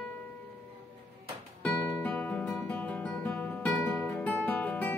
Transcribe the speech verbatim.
(no speech)